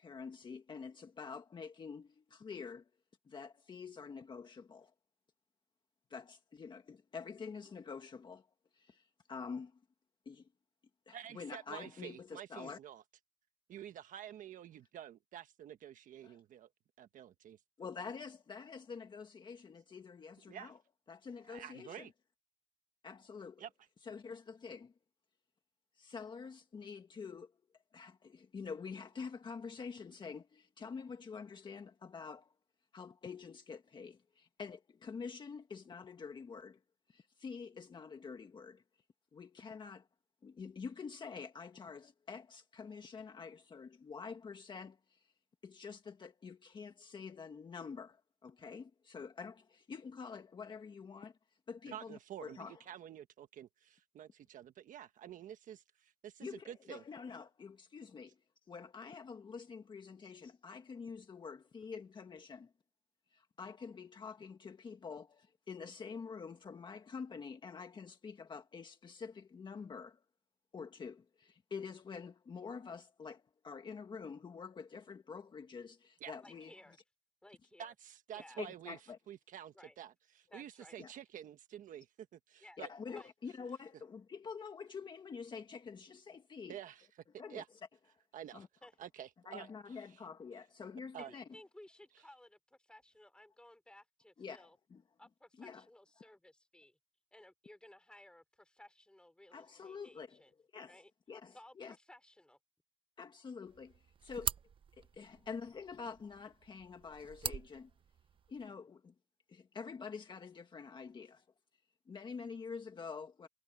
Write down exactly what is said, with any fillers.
transparency, and it's about making clear that fees are negotiable. That's, you know, everything is negotiable. Um, when Except I my fee. meet with a my seller, fee's not. You either hire me or you don't. That's the negotiating ability. Well, that is that is the negotiation. It's either yes or yeah. no. That's a negotiation. I agree. Absolutely. Yep. So here's the thing. Sellers need to, you know, we have to have a conversation saying, tell me what you understand about how agents get paid. And commission is not a dirty word. Fee is not a dirty word. We cannot, you, you can say, I charge X commission, I charge Y percent. It's just that the, you can't say the number, okay? So I don't, you can call it whatever you want, but people can't afford it, but you can when you're talking amongst each other. But yeah, I mean, this is, this is you a can, good thing. No, no, no, excuse me. When I have a listing presentation, I can use the word fee and commission. I can be talking to people in the same room from my company, and I can speak about a specific number or two. It is when more of us like are in a room who work with different brokerages yeah, that like we here. Like here. That's that's yeah. why exactly. we've we've counted right. that. That's we used to right. say yeah. chickens, didn't we? yeah. yeah. We don't, you know what? People know what you mean when you say chickens. Just say fee. Yeah. yeah. I know. Okay. I have not had coffee yet. So here's the uh, thing. I think we should call it a professional. I'm going back to yeah. Phil. A professional yeah. service fee. And a, you're going to hire a professional real Absolutely. estate agent, yes. right? Yes. It's all yes. professional. Absolutely. So, and the thing about not paying a buyer's agent, you know, everybody's got a different idea. Many, many years ago, when